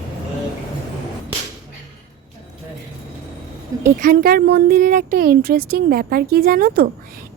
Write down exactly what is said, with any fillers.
এখানকার মন্দিরের একটা ইন্টারেস্টিং ব্যাপার কি জানো তো,